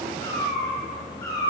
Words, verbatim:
(no speech)